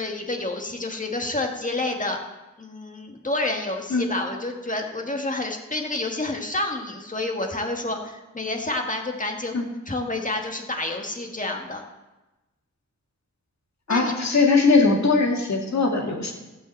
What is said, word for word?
一个游戏，就是一个射击类的，嗯，多人游戏吧。嗯、我就觉得我就是很对那个游戏很上瘾，所以我才会说每天下班就赶紧冲回家，就是打游戏这样的。啊，所以它是那种多人协作的游戏。